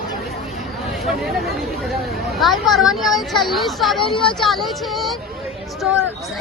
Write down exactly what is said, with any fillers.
ભાઈ પરવાની હવે છેલ્લી સ્ટ્રોબેરીઓ ચાલે છે.